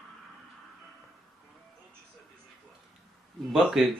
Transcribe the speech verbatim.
Bakın